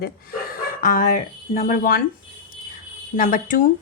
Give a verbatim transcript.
R number one, number two,